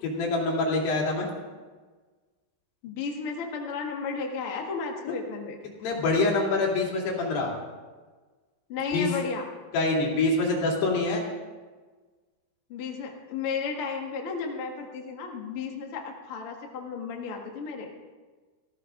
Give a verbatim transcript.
कितने कम नंबर लेके आया था मैं? बीस में से पंद्रह नंबर लेके आया था मैथ्स के पेपर में। कितने बढ़िया नंबर है बीस में से पंद्रह? नहीं है बढ़िया कहीं नहीं। बीस में से दस तो नहीं है? बीस में मेरे टाइम पे ना जब मैं पढ़ती थी ना बीस में से अठारह से कम नंबर नहीं आते थे मेरे।